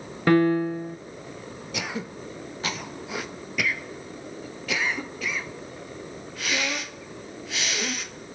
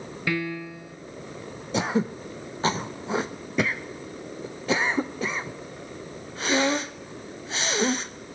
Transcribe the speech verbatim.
(no speech)